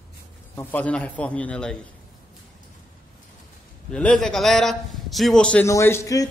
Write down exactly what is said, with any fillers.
Estão fazendo a reforminha nela aí. Beleza, galera? Se você não é inscrito,